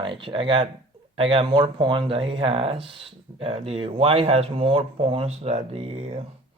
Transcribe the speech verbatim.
Right, I got I got more pawns than he has. Uh, the white has more pawns than the